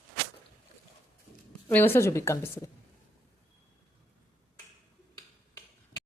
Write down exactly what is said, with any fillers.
రివర్స్లో చూపి కనిపిస్తుంది.